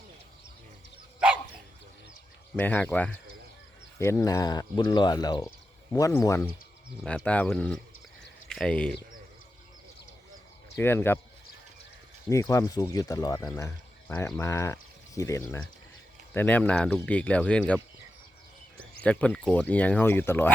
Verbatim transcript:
แม่หักว่าเห็นหน้าบุญรอดเราม้วนมวนหน้าตาเป็นไอ้เพื่อนกับมีความสุขอยู่ตลอดนะนะมามาขี้เด่นนะแต่แนมหนาดุกดิกแล้วเพื่อนกับจักเพิ่นโกรธอีหยังเฮาอยู่ตลอด